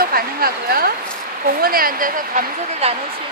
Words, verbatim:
가능하고요. 공원에 앉아서 담소를 나누실